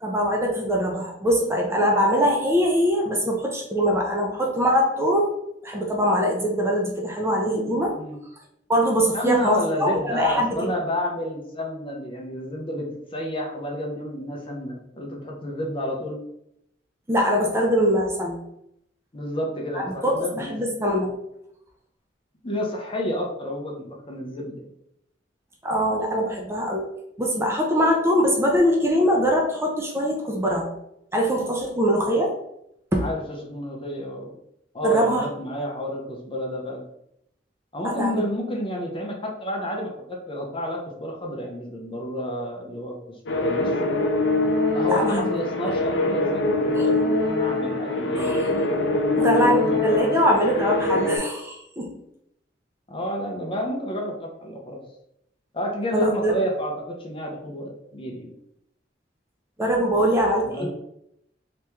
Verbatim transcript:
طب اوعدك تجربها. بص طيب انا بعملها هي هي بس ما بحطش كريمه بقى، انا بحط مع الثوم، بحب طبعا معلقه زبده بلدي كده حلوه عليه القيمه، برضه بصفيها في سمنة ولا مصفى زبدة؟ بلاقي حد أصل كده. أنا بعمل سمنة ب- يعني الزبدة بتتسيح وبعد كده بنعمل منها سمنة، فأنت بتحط الزبدة على طول. لا انا بستخدم سمنه، بالظبط كده على صح، البطاطس بحب بس السمنه. هي صحية أكتر عموما أكتر من الزبدة. اه لا انا بحبها قوي. بص بقى احط مع الثوم بس بدل الكريمه جرب تحط شويه كزبره. عارف انت طشه الملوخيه؟ عارف شاشة الملوخية اه. اه جربها. جت معايا حوار الكزبرة ده فعلا. أو ممكن هتعجبك. ممكن يعني يتعمل حتى بعد عادي بنحط لك تقطع عليها كزبرة خضراء، يعني مش بالضرورة اللي هو كزبرة بس. لا هو لا ما بحب. يخلصناش قبل ما يتسلق، فممكن أنا أعملها أكيد يعني. طلع من الثلاجه واعمله كباب حله. اه لا أنا بقى ممكن أجرب كده بحل وخلاص. اه كده كده خلاص لحمة طرية جرب. فأعتقدش إن هي هتاخد وقت كبير يعني. جرب وبقول لي عملت تمام. ايه.